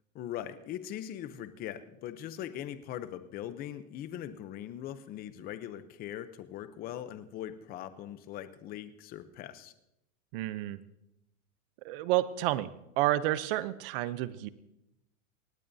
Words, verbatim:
Right. It's easy to forget, but just like any part of a building, even a green roof needs regular care to work well and avoid problems like leaks or pests. Hmm. Uh, Well, tell me, are there certain times of year